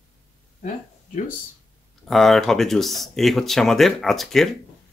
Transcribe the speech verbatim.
হ্যাঁ জুস আর হবে জুস। এই হচ্ছে আমাদের আজকের